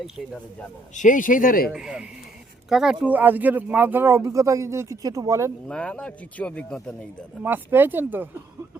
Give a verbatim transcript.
সেই সেই ধারে কাকা একটু আজকের মাছ ধরার অভিজ্ঞতা কিছু একটু বলেন। না না কিছু অভিজ্ঞতা নেই দাদা। মাছ পেয়েছেন তো?